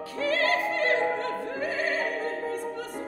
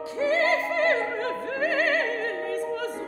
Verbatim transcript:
(no speech)